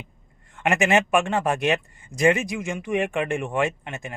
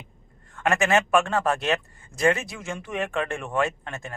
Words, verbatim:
અને તેને પગના ભાગે ઝેરી જીવજંતુએ કરડેલું હોય અને તેને